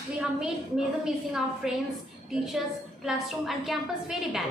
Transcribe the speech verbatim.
We have made major missing our friends, teachers, classroom and campus very bad.